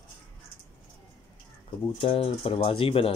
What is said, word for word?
कबूतर परवाज़ी बना